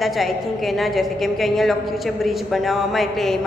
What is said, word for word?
કદાચ I think એના જ હશે, કેમ કે અહીંયા લખ્યું છે બ્રિજ બનાવવામાં, એટલે એમાં